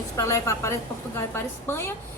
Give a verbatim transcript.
para levar para Portugal e para a Espanha.